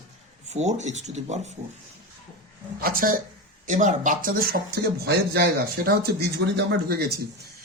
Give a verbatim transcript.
Four x to the power four. আচ্ছা, এবার বাচ্চাদের সব থেকে ভয়ের জায়গা সেটা হচ্ছে বীজগণিতে আমরা ঢুকে গেছি।